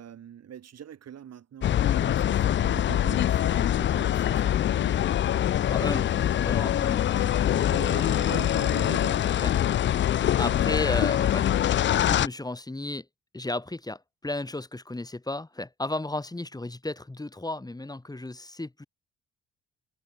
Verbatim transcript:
Hem, mais tu dirais que là, maintenant, heu, la fête foraine, elle est Sì. c'est un petit peu différente de Après, heu, si je me suis renseigné, j'ai appris qu'il y a plein de choses que je connaissais pas. Enfin, avant de me renseigner, je t'aurais dit peut-être deux trois, mais maintenant que je sais plus